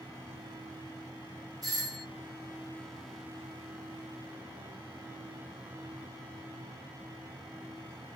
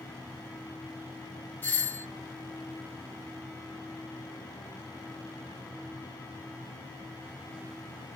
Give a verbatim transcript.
(no speech)